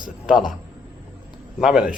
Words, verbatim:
টানা নামেন